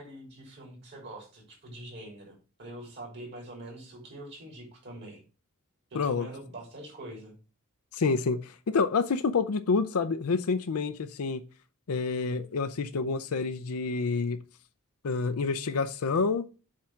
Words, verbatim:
E de filme que você gosta, tipo de gênero, pra eu saber mais ou menos o que eu te indico também. Eu tô Pronto. vendo bastante coisa. Sim, sim. Então, eu assisto um pouco de tudo, sabe? Recentemente, assim, é, eu assisto algumas séries de ah, investigação.